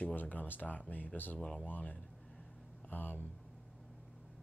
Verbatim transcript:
She wasn't going to stop me. This is what I wanted. Um,